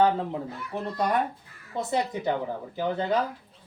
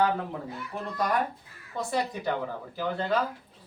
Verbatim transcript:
चार नंबर में कौन होता है कोसेक थीटा बराबर क्या हो जाएगा